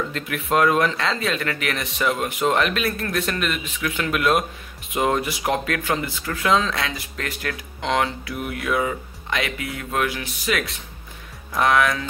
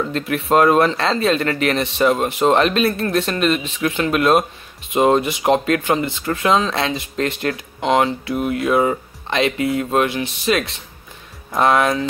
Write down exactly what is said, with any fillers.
the preferred one and the alternate D N S server. So I'll be linking this in the description below, so just copy it from the description and just paste it onto your I P version six. And